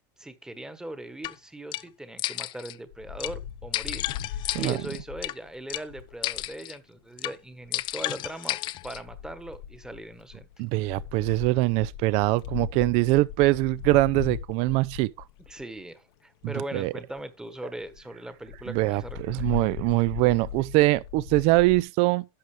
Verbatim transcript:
si querían sobrevivir, sí o sí tenían que matar al depredador o morir. Y no. Eso hizo ella, él era el depredador de ella, entonces ella ingenió toda la trama para matarlo y salir inocente. Vea, pues eso era inesperado, como quien dice el pez grande se come el más chico. Sí, pero bueno, Vea. cuéntame tú sobre, sobre la película. Vea, pues muy, muy bueno. ¿Usted, usted se ha visto